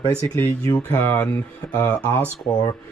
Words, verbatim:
Basically, you can uh, ask or